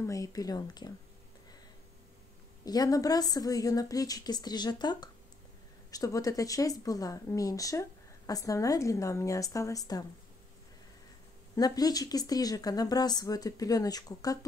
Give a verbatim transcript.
моей пеленки. Я набрасываю ее на плечики, стрижа так, чтобы вот эта часть была меньше, основная длина у меня осталась там. На плечики стрижика набрасываю эту пеленочку как